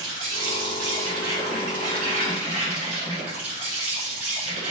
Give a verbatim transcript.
(no speech)